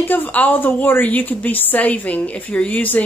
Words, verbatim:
Think of all the water you could be saving if you're using